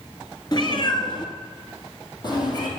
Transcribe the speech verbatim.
(no speech)